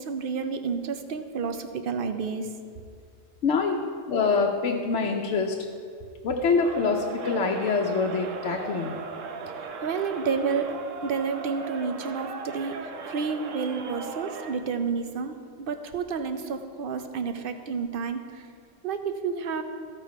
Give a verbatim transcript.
some really interesting philosophical ideas. Now you uh, piqued my interest. What kind of philosophical ideas were they tackling? Well, it devel- delved into nature of the free will versus determinism, but through the lens of cause and effect in time. Like if you have